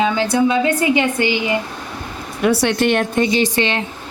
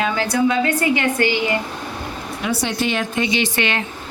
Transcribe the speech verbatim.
અમે જમવા બેસી ગયા છે. રસોઈ તૈયાર થઈ ગઈ છે.